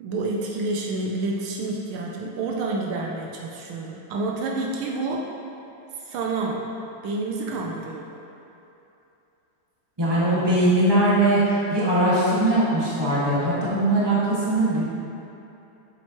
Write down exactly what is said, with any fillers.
bu etkileşimi, iletişim ihtiyacımı oradan gidermeye çalışıyorum. Ama tabii ki bu sanal. Beynimizi kandırıyor. Yani o beğenilerle bir araştırma yapmışlardı. Hatta bunun alakasını